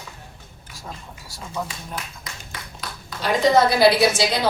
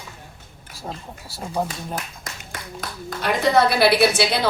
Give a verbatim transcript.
அடுத்ததாக நடிகர் ஜெகன்